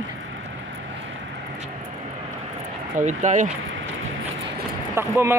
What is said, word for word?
Tawid tayo. Takbo mga